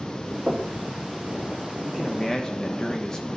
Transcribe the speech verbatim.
You can imagine that during this